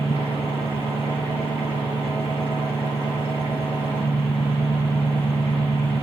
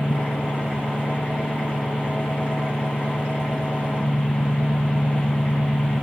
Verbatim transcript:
(no speech)